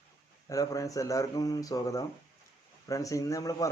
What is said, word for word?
Hello friends, എല്ലാവർക്കും സ്വാഗതം. Friends, ഇന്ന് നമ്മൾ